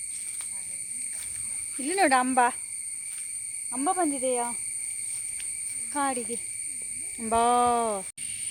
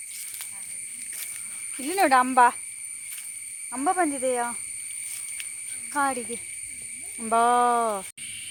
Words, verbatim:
ಇಲ್ಲಿ ನೋಡು ಅಂಬ ಅಂಬ ಬಂದಿದೆಯಾ ಕಾಡಿಗೆ ಅಂಬಾ.